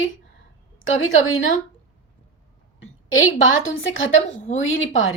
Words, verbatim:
कभी कभी ना एक बात उनसे खत्म हो ही नहीं पा रही।